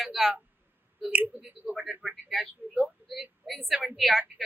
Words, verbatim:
రూపుదిద్దుకోబడినటువంటి కాశ్మీర్ లో three seventy article